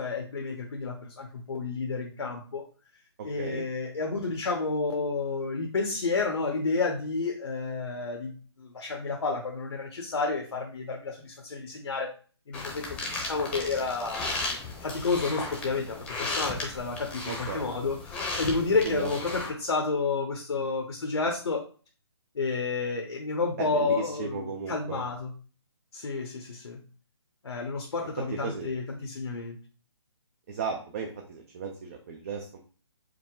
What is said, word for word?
è il playmaker, quindi la pers- anche un po' il leader in campo. Ok. E, e ha avuto, diciamo, il pensiero, no, l'idea di, eh, di lasciarmi la palla quando non era necessario e farmi, darmi la soddisfazione di segnare in un momento, diciamo, che era faticoso, non sportivamente, ma proprio personale, forse l'aveva capito in qualche Ok. modo. E devo dire che avevo proprio apprezzato questo, questo gesto e, e mi aveva un È bellissimo po' comunque. calmato. Sì, sì, sì, sì. Eh, nello sport trovi Infatti poi se tanti, tanti insegnamenti. esatto, poi infatti se ci pensi c'è quel gesto